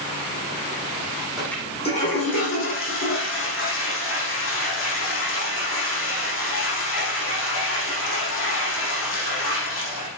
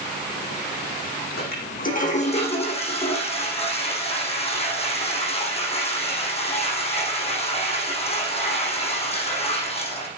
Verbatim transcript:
(no speech)